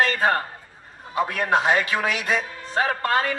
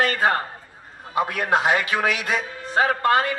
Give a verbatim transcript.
नहीं था। अब ये नहाए क्यों नहीं थे? सर पानी